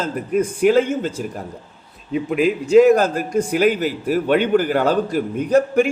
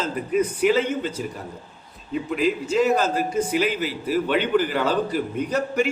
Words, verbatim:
விஜயகாந்துக்கு சிலையும் வச்சிருக்காங்க. இப்படி விஜயகாந்துக்கு சிலை வைத்து வழிபடுகிற அளவுக்கு மிகப்பெரிய